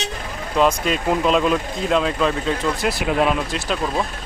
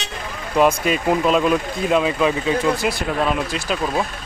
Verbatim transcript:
তো আজকে কোন কলাগুলো কী দামে ক্রয় বিক্রয় চলছে সেটা জানানোর চেষ্টা করব।